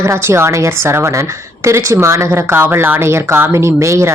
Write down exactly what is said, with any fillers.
நகராட்சி ஆணையர் சரவணன், திருச்சி மாநகர காவல் ஆணையர் காமினி, மேயர்